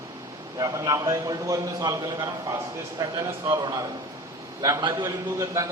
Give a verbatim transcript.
आपण lambda equal to one ने solve केलं कारण फास्टेस्ट फॅक्टरने सॉल्व्ह होणार आहे. लॅम्बडाची व्हॅल्यू टू घेतला